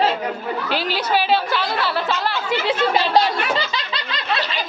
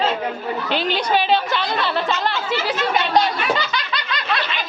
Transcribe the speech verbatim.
English medium चालू झालं, चला सीबीएसई पॅटर्न